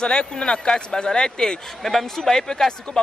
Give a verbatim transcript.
bazala kuna na kati bazala te mais ba misu ba epeka siko